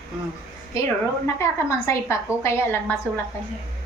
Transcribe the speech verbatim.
Hmm. Pero nakakamansay pa ko, kaya lang masulakan niya.